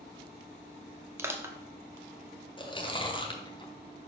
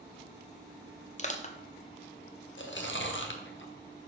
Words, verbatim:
(no speech)